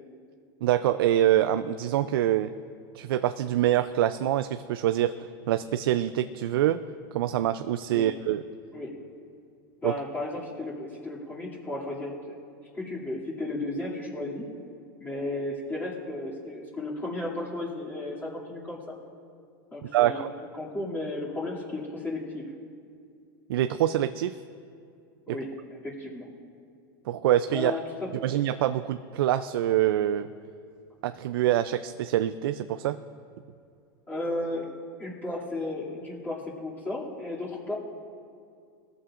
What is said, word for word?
D'accord. Et euh, un- disons que tu fais partie du meilleur classement, est-ce que tu peux choisir la spécialité que tu veux? Comment ça marche? Ou c'est... euh, ok. Ben, par exemple, si tu es le, si t'es le premier, tu pourras choisir t- ce que tu veux. Si tu es le deuxième, tu choisis. Mais ce qui reste, euh, ce que, ce que le premier n'a pas choisi, et ça continue comme ça. Donc, c'est un, D'accord. un concours, mais le problème, c'est qu'il est trop sélectif. Il est trop sélectif? Et Oui, pour- effectivement. pourquoi? Est-ce qu'il y a... Ben, tout ça pour... J'imagine qu'il n'y a pas beaucoup de place euh, attribuée à chaque spécialité, c'est pour ça? Euh, une part, c'est, d'une part, c'est pour ça, et d'autre part,